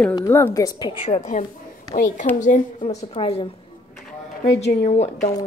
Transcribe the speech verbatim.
I love this picture of him when he comes in. I'm gonna surprise him. Ray Junior, what don't